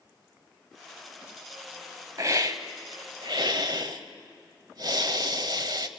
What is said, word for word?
(no speech)